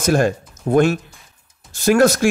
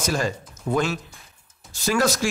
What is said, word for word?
हासिल है। वहीं सिंगल स्क्रीन